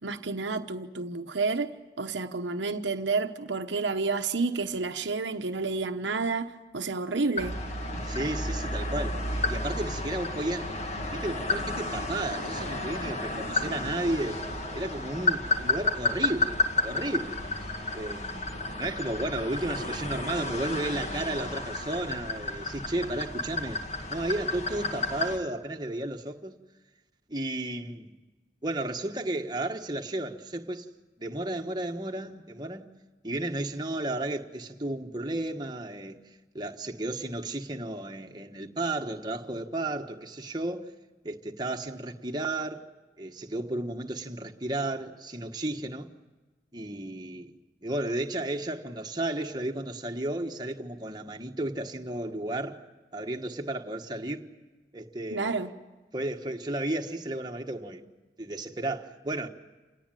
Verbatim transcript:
más que nada tu, tu mujer, o sea, como no entender por qué la vio así, que se la lleven, que no le digan nada, o sea, horrible. Sí, sí, sí, tal cual. Y aparte ni siquiera vos podías, viste, buscar gente parada, entonces no podías ni reconocer a nadie. Era como un lugar horrible, horrible. Eh, no es como, bueno, de última situación normal, donde vos le ves la cara a la otra persona, eh, decís, che, pará, escuchame. No, ahí era todo, todo tapado, apenas le veía los ojos. Y bueno, resulta que agarra y se la llevan. Entonces después demora, demora, demora, demora. Y viene y nos dice, no, la verdad que ella tuvo un problema, eh, la, se quedó sin oxígeno en, en el parto, el trabajo de parto, qué sé yo, este, estaba sin respirar, eh, se quedó por un momento sin respirar, sin oxígeno, y, y bueno, de hecho ella cuando sale, yo la vi cuando salió, y sale como con la manito, viste, haciendo lugar, abriéndose para poder salir, este, claro. Fue, fue, yo la vi así, se le con la manito como desesperada. Bueno,